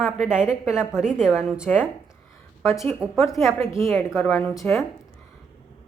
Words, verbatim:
આપણે ડાયરેક્ટ પહેલાં ભરી દેવાનું છે, પછી ઉપરથી આપણે ઘી એડ કરવાનું છે